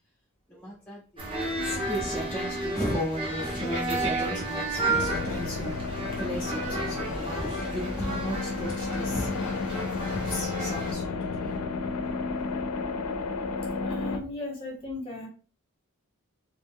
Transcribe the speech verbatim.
Numazza space agenti for space agenti relations will not touch this Samsung. Um, yes, I think I